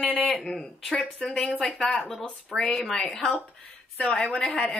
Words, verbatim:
in it and trips and things like that. A little spray might help. So I went ahead